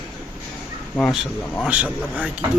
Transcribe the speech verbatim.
মাশাআল্লাহ মাশাআল্লাহ ভাই কি